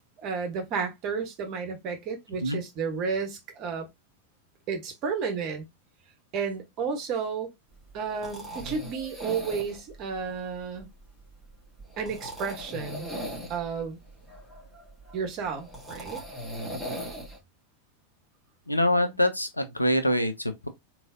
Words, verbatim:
uh, the factors that might affect it, which is the risk of it's permanent, and also um, it should be always uh, an expression of yourself, right? You know what? That's a great way to put.